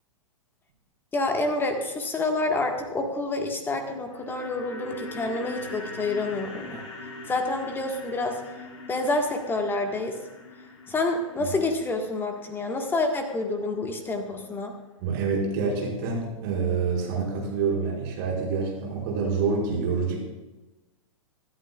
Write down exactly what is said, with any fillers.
Ya Emre, şu sıralar artık okul ve iş derken o kadar yoruldum ki kendime hiç vakit ayıramıyorum ya. Zaten biliyorsun biraz benzer sektörlerdeyiz. Sen nasıl geçiriyorsun vaktini ya? Nasıl ayak uydurdun bu iş temposuna?